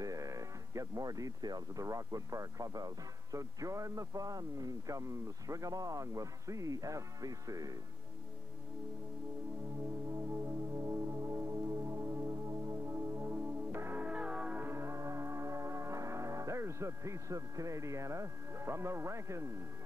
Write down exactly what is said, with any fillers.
Get more details at the Rockwood Park Clubhouse. So join the fun. Come swing along with C F B C. There's a piece of Canadiana from the Rankin